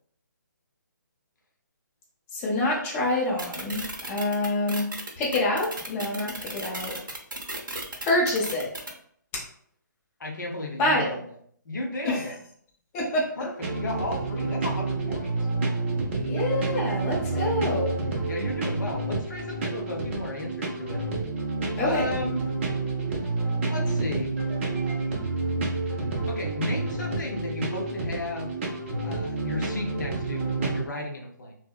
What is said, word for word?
So not try it on. Um, pick it out? No, not pick it out. Purchase it. I can't believe it. Buy it. You did it. Perfect. You got all three. That's one hundred points. Yeah, let's go. Yeah, you're doing well. Let's try something with a few more answers to it. Okay. Um, let's see. Okay, name something that you hope to have uh, your seat next to when you're riding in a plane.